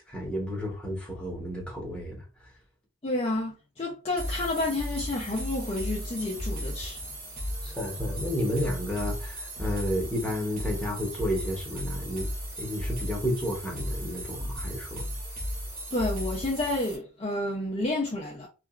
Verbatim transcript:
哎，也不是很符合我们的口味了。对呀，就看看了半天，就现在还不如回去自己煮着吃。是啊是啊，那你们两个，呃，一般在家会做一些什么呢？你你是比较会做饭的那种吗？还是说？对，我现在嗯、呃、练出来了。